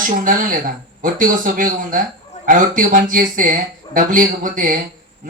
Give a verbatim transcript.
ఉండాలా లేదా? ఒట్టిగా వస్తే ఉపయోగం ఉందా? ఆ ఒట్టిగా పని చేస్తే డబ్బులు ఇవ్వకపోతే